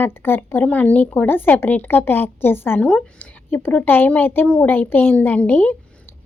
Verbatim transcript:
అత్తకర్పూరం అన్నీ కూడా సెపరేట్గా ప్యాక్ చేశాను. ఇప్పుడు టైం అయితే మూడు అయిపోయిందండి.